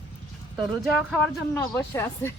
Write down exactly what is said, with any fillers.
তো রোজা খাওয়ার জন্য বসে আছে।